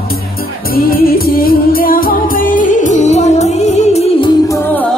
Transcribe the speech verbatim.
历经了悲欢离合。